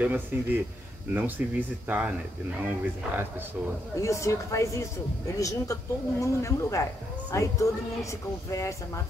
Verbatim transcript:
tema assim de não se visitar, né? De não visitar as pessoas. E o circo faz isso. Eles juntam todo mundo no mesmo lugar. Sim. Aí todo mundo se conversa, mata